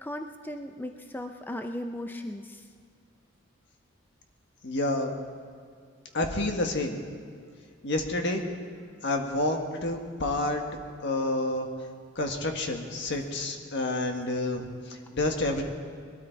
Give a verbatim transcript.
constant mix of uh, emotions. Yeah, I feel the same. Yesterday, I walked part uh, construction sits and uh, dust everywhere.